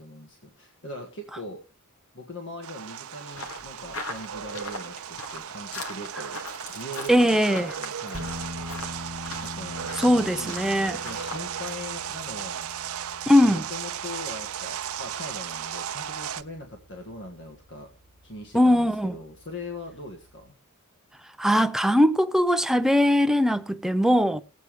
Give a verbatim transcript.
と思うんですよ。だから結構僕の周りでは身近になんか感じられるようになってきて、韓国旅行利用旅行とか、ええそうですね。心配なのは、うんもともとはやっぱ、まあ、海外なので韓国語喋れなかったらどうなんだろうとか気にしてうたんですけんうんど、それはどうですか？ああ、韓国語喋れなくても、